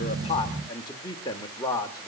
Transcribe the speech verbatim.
a pot and to beat them with rods.